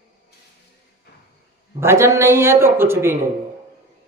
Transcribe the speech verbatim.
भजन नहीं है तो कुछ भी नहीं है।